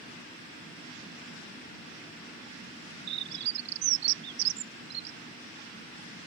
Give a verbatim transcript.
(no speech)